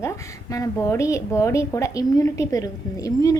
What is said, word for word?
మన body body కూడా immunity పెరుగుతుంది. ఇమ్యూనిటీ